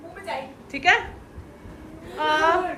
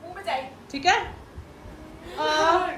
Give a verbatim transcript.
ठीक है।